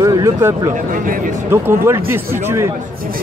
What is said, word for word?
Le peuple. Donc on doit le destituer.